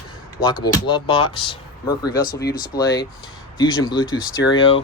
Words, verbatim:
lockable glove box, Mercury vessel view display, Fusion Bluetooth stereo,